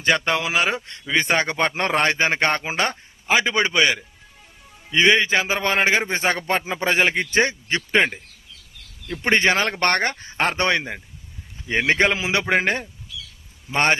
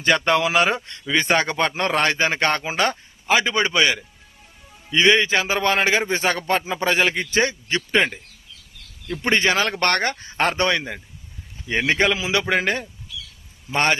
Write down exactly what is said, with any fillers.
చేస్తా ఉన్నారు. విశాఖపట్నం రాజధాని కాకుండా అడ్డుపడిపోయారు. ఇదే ఈ చంద్రబాబు నాయుడు గారు విశాఖపట్నం ప్రజలకు ఇచ్చే గిఫ్ట్ అండి. ఇప్పుడు ఈ జనాలకు బాగా అర్థమైందండి. ఎన్నికల ముందప్పుడండి మా